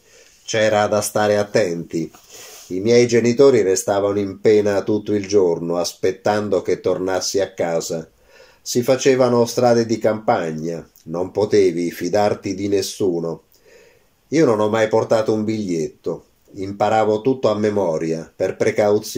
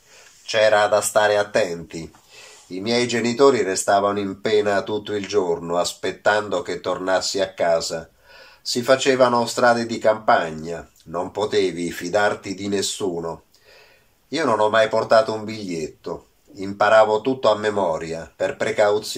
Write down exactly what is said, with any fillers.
C'era da stare attenti. I miei genitori restavano in pena tutto il giorno, aspettando che tornassi a casa. Si facevano strade di campagna, non potevi fidarti di nessuno. Io non ho mai portato un biglietto, imparavo tutto a memoria, per precauzione.